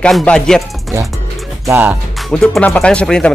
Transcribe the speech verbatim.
kan budget ya. Nah, untuk penampakannya seperti ini teman-teman.